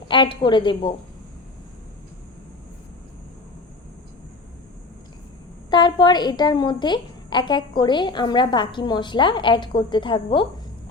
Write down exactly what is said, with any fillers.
Add করে দেব। তারপর এটার মধ্যে এক এক করে আমরা বাকি মশলা অ্যাড করতে থাকবো।